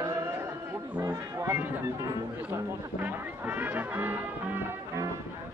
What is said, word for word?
Trop rapide.